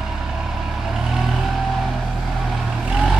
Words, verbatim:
(no speech)